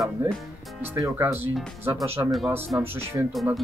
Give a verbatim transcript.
I z tej okazji zapraszamy Was na mszę świętą na